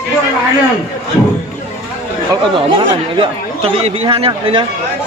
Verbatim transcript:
Ông ở mở mát này, cho vị vị hát nhá, đây nhá.